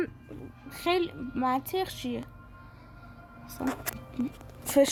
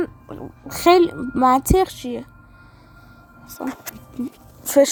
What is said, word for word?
خیلی منطق چیه؟